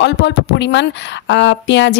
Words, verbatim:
অল্প অল্প পরিমাণ পেঁয়াজ